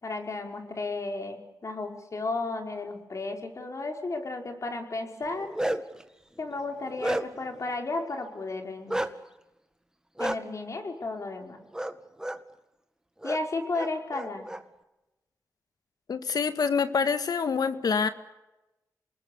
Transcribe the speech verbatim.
para que me muestre las opciones de los precios y todo eso. Yo creo que para empezar, que me gustaría que fuera para allá para poder tener dinero y todo lo demás. Y así poder escalar. Sí, pues me parece un buen plan.